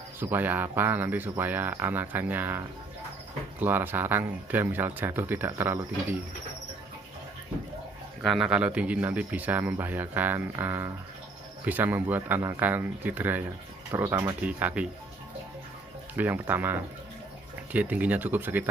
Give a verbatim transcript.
Supaya apa? Nanti supaya anakannya keluar sarang, dia misal jatuh tidak terlalu tinggi. Karena kalau tinggi nanti bisa membahayakan, uh, bisa membuat anakan cedera ya, terutama di kaki. Itu yang pertama. Dia tingginya cukup sekitar